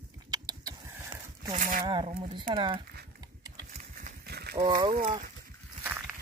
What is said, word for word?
Insomma, rombo di sana. Oh, oh.